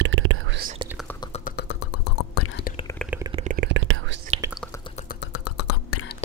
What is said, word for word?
toasted coconut, toasted coconut,